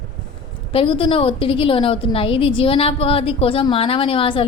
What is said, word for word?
పెరుగుతున్న ఒత్తిడికి లోనవుతున్నాయి. ఇది జీవనోపాధి కోసం మానవ నివాసాలు